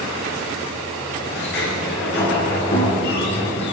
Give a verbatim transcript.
(no speech)